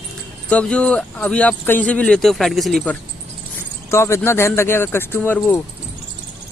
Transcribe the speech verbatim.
तो अब जो अभी आप कहीं से भी लेते हो फ्लाइट के स्लीपर, तो आप इतना ध्यान रखें, अगर कस्टमर वो